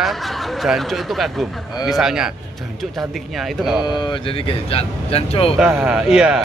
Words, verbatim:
Jancuk itu kagum. Uh, Misalnya, Jancuk cantiknya itu nggak apa-apa. Oh, jadi kayak jan, Jancuk. Ah, iya.